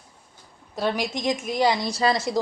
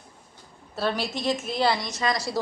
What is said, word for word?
तर मेथी घेतली आणि छान अशी दोन